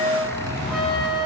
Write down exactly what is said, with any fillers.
(no speech)